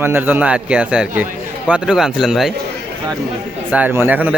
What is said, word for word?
মেহমানের জন্য আটকে আছে আর কি। কতটুকু আনছিলেন ভাই? চার মন। এখন